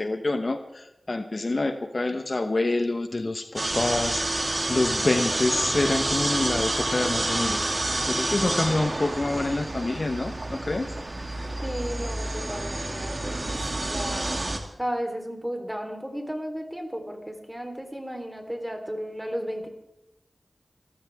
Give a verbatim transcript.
tengo yo, ¿no? Antes, en la época de los abuelos, de los papás, los veinte eran como en la época de más familia. Yo creo que eso cambió un poco ahora en las familias, ¿no? ¿No crees? Sí, no, totalmente. Ya cada vez es un po dan un poquito más de tiempo, porque es que antes, imagínate ya tú a los veinte